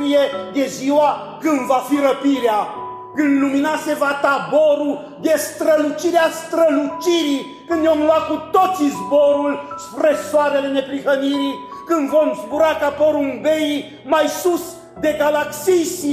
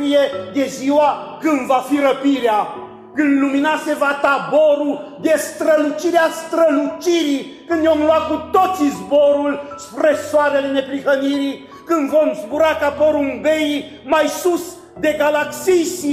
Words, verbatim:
de ziua când va fi răpirea. Când lumina se va taborul de strălucirea strălucirii, când ne-om lua cu toții zborul spre soarele neprihănirii, când vom zbura ca porumbeii mai sus de galaxii